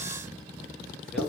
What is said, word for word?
Yep.